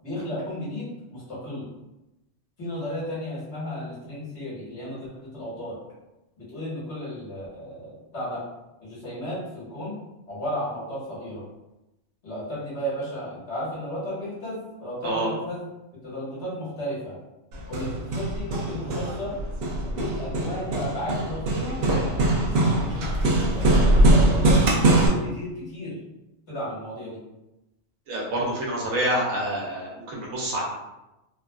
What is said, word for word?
بيخلق كون جديد مستقل. في نظريه تانية اسمها السترينج ثيوري اللي هي نظريه الاوتار، بتقول ان كل ال- بتاع ده الجسيمات في الكون عباره عن اوتار صغيره. الاوتار دي بقى يا باشا، انت عارف ان الوتر بيهتز، الاوتار دي اه. بتهتز بترددات مختلفه، والارتدادات دي ممكن تؤثر باجمال وابعاد بسيطه كتير كتير تدعم المواضيع دي. برضه في نظريه آه، ممكن نبص